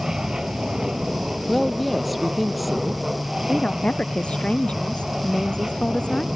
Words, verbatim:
Well, yes, we think so. We don't ever kiss strangers, Moses told us not